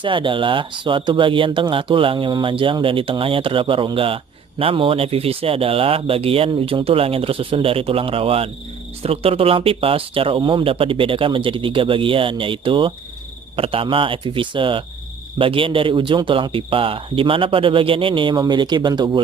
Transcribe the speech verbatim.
Epifisa adalah suatu bagian tengah tulang yang memanjang dan di tengahnya terdapat rongga. Namun, epifisa adalah bagian ujung tulang yang tersusun dari tulang rawan. Struktur tulang pipa secara umum dapat dibedakan menjadi tiga bagian, yaitu pertama, epifisa, bagian dari ujung tulang pipa, di mana pada bagian ini memiliki bentuk bulat